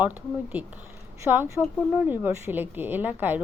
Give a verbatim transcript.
অর্থনৈতিক স্বয়ংসম্পূর্ণ নির্ভরশীল একটি এলাকায়